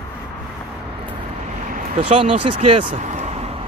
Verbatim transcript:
Pessoal, não se esqueça,